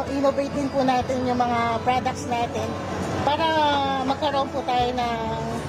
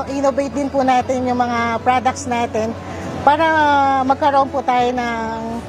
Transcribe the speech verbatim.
Innovate din po natin yung mga products natin para magkaroon po tayo ng